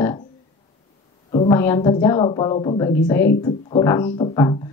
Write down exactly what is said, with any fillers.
lumayan terjawab, walaupun bagi saya itu kurang tepat.